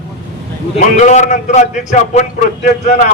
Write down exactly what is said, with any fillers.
मंगळवार नंतर अध्यक्ष आपण प्रत्येक जण